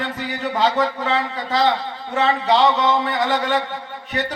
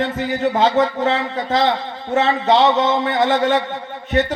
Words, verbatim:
ये जो भागवत पुराण कथा पुराण गांव गांव में अलग अलग क्षेत्र